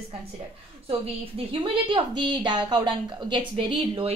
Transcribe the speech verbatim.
is considered. So we, if the humidity of the cow dung gets very low,